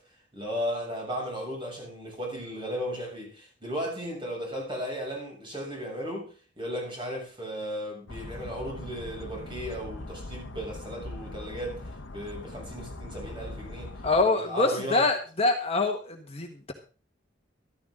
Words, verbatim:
لو انا بعمل عروض عشان اخواتي الغلابه ومش عارف ايه. دلوقتي انت لو دخلت على اي اعلان الشاذلي بيعمله يقول لك مش عارف آه، بيعمل عروض ل- لباركيه او تشطيب غسالات وثلاجات ب خمسين و ستين سبعين الف جنيه. اهو بص، عربيات. ده ده اهو دي ده